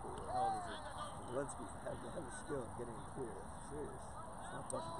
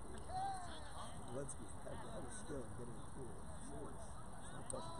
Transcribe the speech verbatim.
Let's be, have to have a skill in getting cool. Serious. It's not